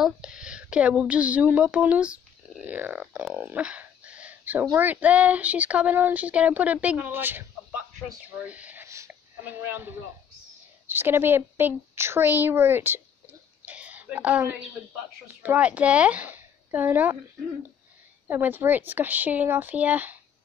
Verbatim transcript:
Okay, we'll just zoom up on us. Yeah, um, so right there, she's coming on. She's gonna put a big. Kind of like a buttress route coming around the rocks. She's gonna be a big tree route. Big um, tree with buttress right there, going up, and with roots shooting off here.